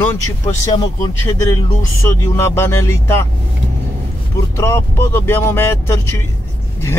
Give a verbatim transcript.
Non ci possiamo concedere il lusso di una banalità. Purtroppo dobbiamo metterci